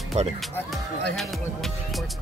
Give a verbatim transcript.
Party. I, I had it like once before.